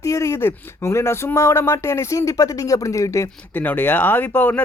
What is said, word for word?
கத்தி எறியுது, உங்களை நான் சும்மா விட மாட்டேன், என்னை சீண்டி பார்த்துட்டீங்க அப்படின்னு சொல்லிட்டு தன்னுடைய ஆவி பவர்